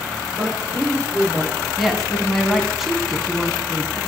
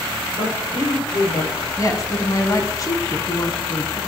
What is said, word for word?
But in the yes, but it may like cheek if you want to do it.